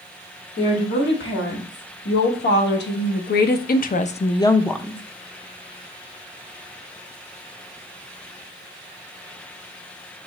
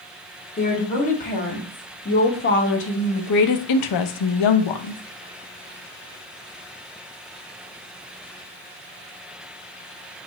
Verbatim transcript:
They are devoted parents, the old father taking the greatest interest in the young ones.